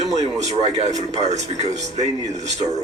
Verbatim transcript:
Jim Layden was the right guy for the Pirates because they needed to start